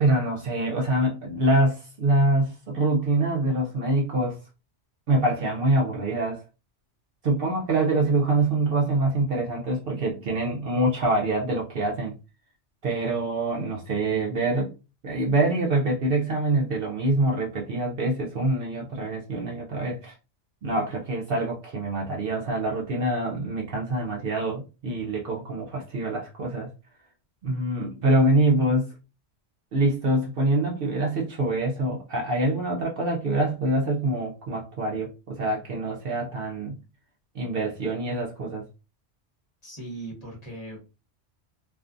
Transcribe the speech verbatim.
Pero no sé, o sea, las, las rutinas de los médicos me parecían muy aburridas. Supongo que las de los cirujanos son un roce más interesantes porque tienen mucha variedad de lo que hacen. Pero no sé, ver, eh, ver y repetir exámenes de lo mismo repetidas veces, una y otra vez y una y otra vez. No, creo que es algo que me mataría. O sea, la rutina me cansa demasiado y le cojo como fastidio a las cosas. Mm, pero vení, vos, listo, suponiendo que hubieras hecho eso, ¿ha- ¿hay alguna otra cosa que hubieras podido hacer como, como actuario? O sea, que no sea tan inversión y esas cosas. Sí, porque